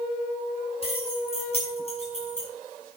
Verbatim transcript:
(no speech)